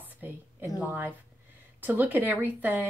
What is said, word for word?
philosophy in mm. life, to look at everything